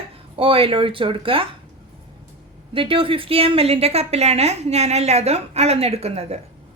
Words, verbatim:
Oil ഒഴിച്ചു കൊടുക്കുക. ഇത് ടു ഫിഫ്റ്റി എം എല്ലിൻ്റെ കപ്പിലാണ് ഞാൻ എല്ലാതും അളന്നെടുക്കുന്നത്.